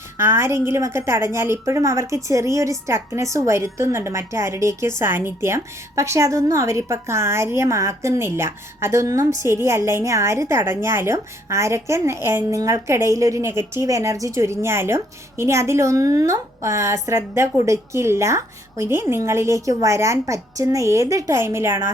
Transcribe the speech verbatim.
ആരെങ്കിലുമൊക്കെ തടഞ്ഞാൽ ഇപ്പോഴും അവർക്ക് ചെറിയൊരു സ്റ്റക്നെസ് വരുത്തുന്നുണ്ട്, മറ്റാരുടെയൊക്കെ സാന്നിധ്യം. പക്ഷെ അതൊന്നും അവരിപ്പോൾ കാര്യമാക്കുന്നില്ല. അതൊന്നും ശരിയല്ല. ഇനി ആര് തടഞ്ഞാലും, ആരൊക്കെ നിങ്ങൾക്കിടയിൽ ഒരു നെഗറ്റീവ് എനർജി ചൊരിഞ്ഞാലും ഇനി അതിലൊന്നും ശ്രദ്ധ കൊടുക്കില്ല. ഇനി നിങ്ങളിലേക്ക് വരാൻ പറ്റുന്ന ഏത് ടൈമിലാണോ